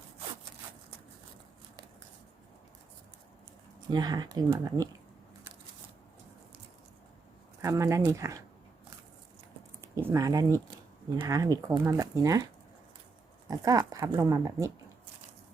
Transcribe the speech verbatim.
นี่นะคะดึงมาแบบนี้พับมาด้านนี้ค่ะบิดมาด้านนี้นี่นะคะบิดโค้งมาแบบนี้นะแล้วก็พับลงมาแบบนี้